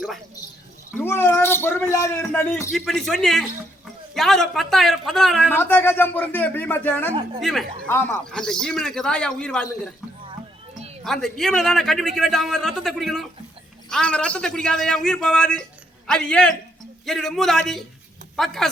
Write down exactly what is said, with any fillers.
இவ்வளவு நேரம் பொறுமையாக இருந்த நீ இப்ப நீ சொன்னேன் யாரோ பத்தாயிரம் பதினாறாயிரம் மத கஜம் பொருந்திய பீமசேனன் பீமன். ஆமா, அந்த பீமனுக்கு தான் என் உயிர் வாழ்ந்துங்கிறேன். அந்த பீமனை தான் கண்டுபிடிக்க வேண்டாம். அவன் ரத்தத்தை குடிக்கணும். அவன் ரத்தத்தை குடிக்காத என் உயிர் போவாது. அது ஏன் என்னுடைய மூதாதி பக்கா